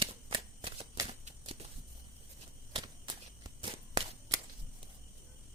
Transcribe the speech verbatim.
(no speech)